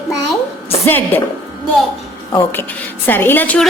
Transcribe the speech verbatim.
Z. Okay సరే ఇలా చూడు.